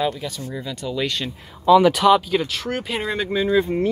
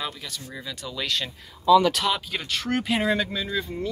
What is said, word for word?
We got some rear ventilation. On the top, you get a true panoramic moonroof.